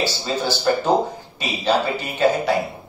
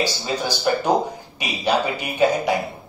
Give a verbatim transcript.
With respect to T. यहाँ पे T क्या है? टाइम।